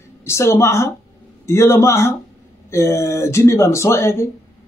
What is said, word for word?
isaga ma aha iyada ma aha jinni baan soo eegay